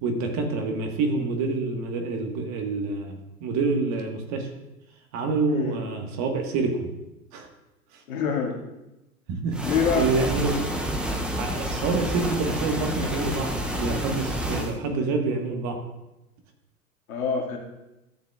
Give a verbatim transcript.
والدكاترة بما فيهم مدير المد- ال- مدير المستشفى عملوا آه، صوابع سيليكون. ليه بقى؟ الصوابع سيليكون بيعملوا بعض، بيعملوا بعض يعني لو حد يعني لو حد غاب بيعملوا بعض. اه فاهم.